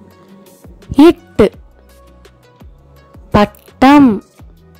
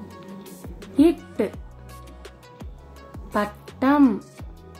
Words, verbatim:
இட்டு பட்டம்